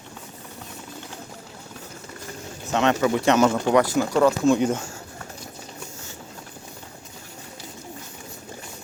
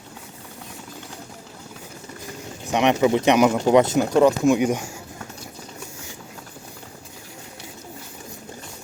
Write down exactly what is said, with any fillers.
Саме прибуття можна побачити на короткому відео.